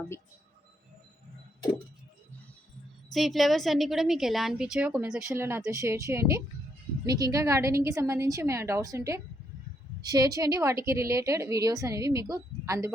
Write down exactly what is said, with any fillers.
అవి. సో ఈ ఫ్లేవర్స్ అన్నీ కూడా మీకు ఎలా అనిపించాయో కామెంట్ సెక్షన్లో నాతో షేర్ చేయండి. మీకు ఇంకా గార్డెనింగ్కి సంబంధించి ఏమైనా డౌట్స్ ఉంటే షేర్ చేయండి. వాటికి రిలేటెడ్ వీడియోస్ అనేవి మీకు అందుబాటులో